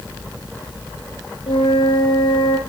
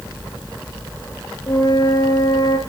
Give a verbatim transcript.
Mm.